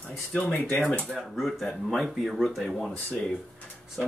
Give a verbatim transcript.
I still may damage that root. That might be a root they want to save. So